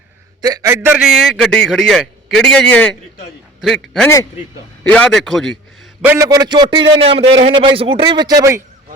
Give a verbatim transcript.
ਤੇ ਇੱਧਰ ਜੀ ਗੱਡੀ ਖੜੀ ਹੈ, ਕਿਹੜੀ ਹੈ ਜੀ ਇਹ? ਕ੍ਰਿਟਾ ਜੀ। ਹੈ ਜੀ, ਇਹ ਆ ਦੇਖੋ ਜੀ, ਬਿਲਕੁਲ ਚੋਟੀ ਦੇ ਨਾਮ ਦੇ ਰਹੇ ਨੇ ਬਾਈ। ਸਕੂਟਰੀ ਵਿੱਚ ਹੈ ਬਾਈ।